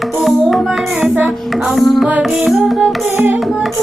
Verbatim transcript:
ఓ మనస అమ్మ వినుక ప్రేమ